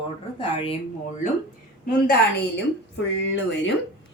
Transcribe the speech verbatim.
Border താഴെയും മുകളിലും മുന്താണിയിലും full വരും.